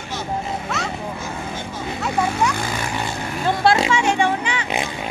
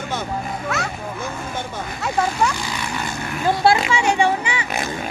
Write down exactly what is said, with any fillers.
Ha? Ay, barba? Yung barba, eh daw na.